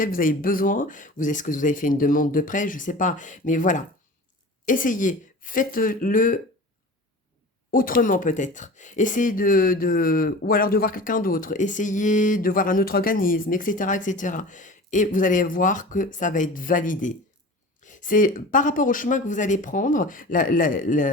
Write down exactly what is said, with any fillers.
vous avez besoin, vous est-ce que vous avez fait une demande de prêt, je ne sais pas, mais voilà, essayez, faites-le autrement peut-être, essayez de, de, ou alors de voir quelqu'un d'autre, essayez de voir un autre organisme, et cetera, et cetera. Et vous allez voir que ça va être validé. C'est par rapport au chemin que vous allez prendre, la, la, la,